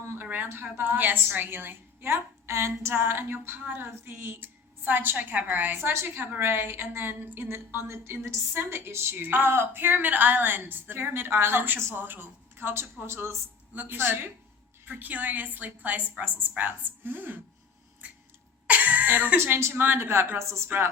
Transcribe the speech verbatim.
around Hobart? Yes, regularly. Yep, and uh, and you're part of the Sideshow Cabaret. Sideshow Cabaret, and then in the on the in the December issue. Oh, Pyramid Island. The Pyramid Island Culture Portal. Culture Portals. Look issue. For precariously placed Brussels sprouts. Mm. It'll change your mind about Brussels sprouts.